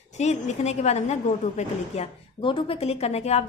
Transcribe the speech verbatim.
Three लिखने के बाद हमने गो टू पे क्लिक किया। गो टू पे क्लिक करने के बाद